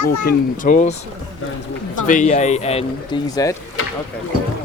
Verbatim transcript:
Walking Tours. V A N D Z. Okay.